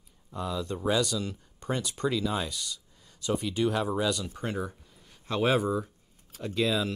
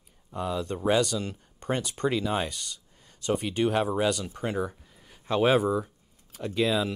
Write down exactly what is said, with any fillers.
Uh, the resin prints pretty nice. So if you do have a resin printer, however, again,